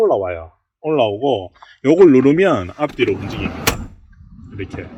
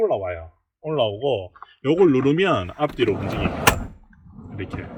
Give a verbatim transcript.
올라와요. 올라오고 요걸 누르면 앞뒤로 움직입니다. 이렇게